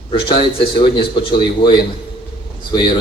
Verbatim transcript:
Прощається сьогодні спочилий воїн своєї